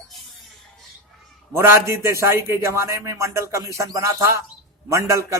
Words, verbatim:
मोरारजी देसाई के जमाने में मंडल कमीशन बना था। मंडल